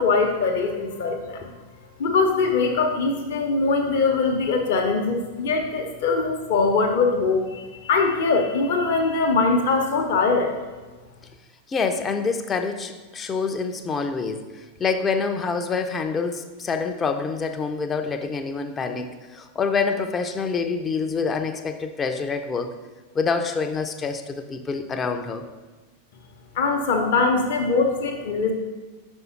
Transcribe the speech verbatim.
quite courage inside them. Because they wake up each day knowing there will be a challenges, yet they still move forward with hope and care even when their minds are so tired. Yes, and this courage shows in small ways, like when a housewife handles sudden problems at home without letting anyone panic, or when a professional lady deals with unexpected pressure at work without showing her stress to the people around her. And sometimes they both feel